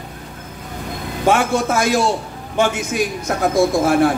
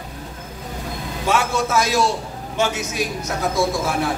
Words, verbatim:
bago tayo magising sa katotohanan.